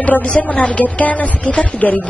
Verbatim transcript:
Produsen menargetkan sekitar tiga ribu